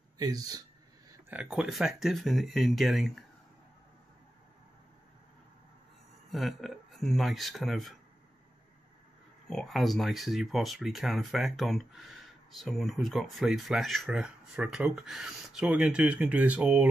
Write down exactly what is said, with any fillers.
is uh, quite effective in, in getting a, a nice kind of, or as nice as you possibly can, effect on someone who's got flayed flesh for a, for a cloak. So what we're going to do is going to do this all